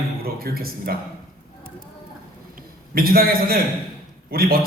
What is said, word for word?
으로 교육했습니다. 민주당에서는 우리 멋진